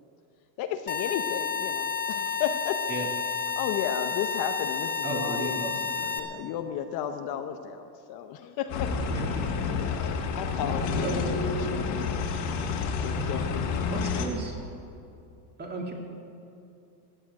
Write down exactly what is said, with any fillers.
They can sing anything, you know. Yeah. Oh yeah, this happened and this is oh, mine. You know, you owe me a thousand dollars now, so. I apologize. What's this? Uh, okay.